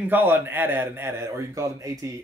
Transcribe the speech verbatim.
You can call it an A T A T an A T A T, or you can call it an AT